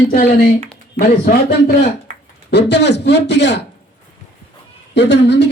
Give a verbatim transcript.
మరి స్వాతంత్ర ఉద్యమ స్ఫూర్తిగా ఇతను ముందుకు